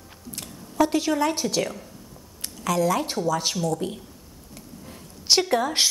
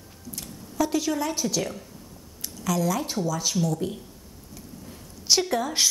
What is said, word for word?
What did you like to do? I like to watch movie. 这个